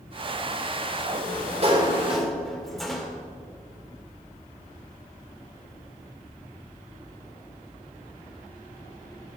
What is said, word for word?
(no speech)